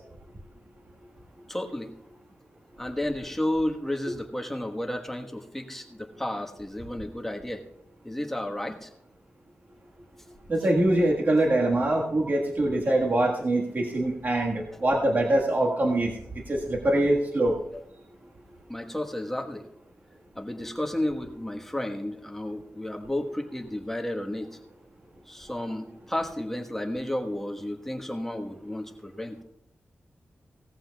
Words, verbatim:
Totally. And then the show raises the question of whether trying to fix the past is even a good idea. Is it all right? That's a huge ethical dilemma. Who gets to decide what needs fixing and what the better outcome is? It's a slippery slope. My thoughts exactly. I've been discussing it with my friend, and we are both pretty divided on it. Some past events like major wars, you think someone would want to prevent.